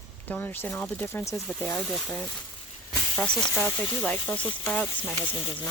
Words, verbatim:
Don't understand all the differences, but they are different. Brussels sprouts, I do like Brussels sprouts. My husband does not.